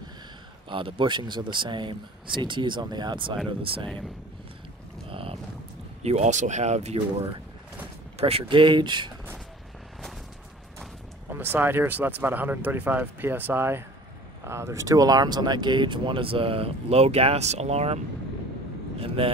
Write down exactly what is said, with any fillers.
Uh, the bushings are the same. C Ts on the outside are the same. Um, you also have your pressure gauge on the side here, so that's about one hundred thirty-five P S I. Uh, there's two alarms on that gauge. One is a low gas alarm, and then